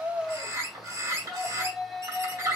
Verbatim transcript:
(no speech)